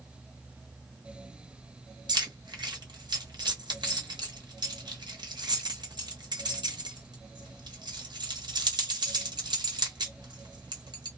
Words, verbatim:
(no speech)